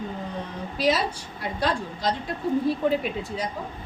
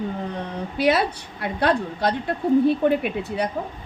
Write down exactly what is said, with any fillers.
পেঁয়াজ আর গাজর, গাজরটা খুব মিহি করে কেটেছি দেখো।